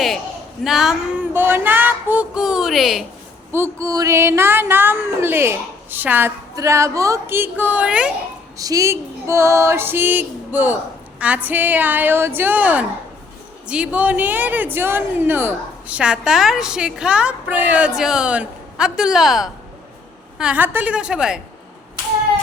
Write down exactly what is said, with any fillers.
নামবো না পুকুরে, পুকুরে না নামলে সাঁতরাবো কি করে? শিখবো শিখবো আছে আয়োজন, জীবনের জন্য সাঁতার শেখা প্রয়োজন। আব্দুল্লাহ, হ্যাঁ হাততালি দাও সবাই।